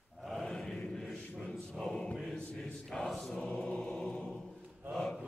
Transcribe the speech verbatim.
An Englishman's home is his castle, a